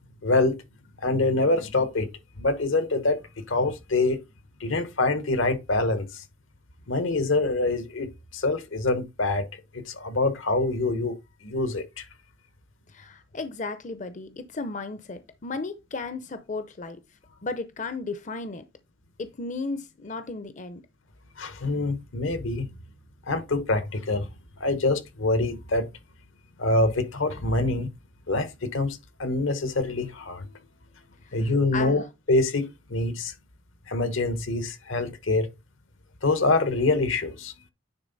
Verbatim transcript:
wealth, and uh, never stop it. But isn't that because they didn't find the right balance? Money isn't is- itself isn't bad. It's about how you, you use it. Exactly, buddy. It's a mindset. Money can support life, but it can't define it. It means not in the end. Hmm, maybe I'm too practical. I just worry that uh, without money, life becomes unnecessarily hard. You know, I, basic needs, emergencies, healthcare, those are real issues.